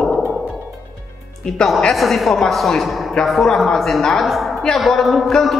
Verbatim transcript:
Então, essas informações já foram armazenadas e agora no canto